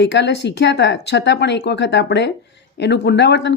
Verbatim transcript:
ગઈકાલે શીખ્યા હતા, છતાં પણ એક વખત આપણે એનું પુનરાવર્તન